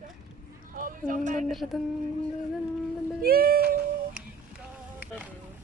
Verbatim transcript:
Yeay.